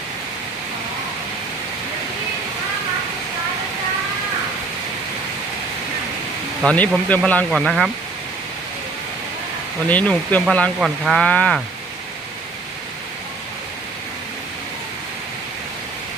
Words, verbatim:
ตอนนี้ผมเติมพลังก่อนนะครับตอนนี้หนูเติมพลังก่อนค่ะ